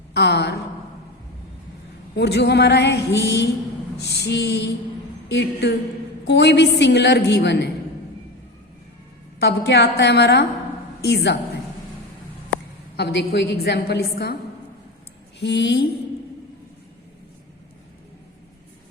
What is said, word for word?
Are, और जो हमारा है ही, शी, इट, कोई भी सिंगुलर गिवन है तब क्या आता है हमारा इज आता है। अब देखो एक एग्जांपल इसका, ही